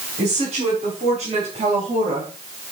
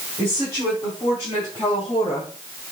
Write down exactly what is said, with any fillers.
is situate the fortunate Kalahora,